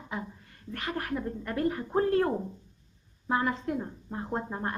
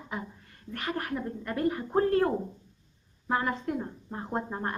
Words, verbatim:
دي حاجه احنا بنقابلها كل يوم مع نفسنا، مع اخواتنا، مع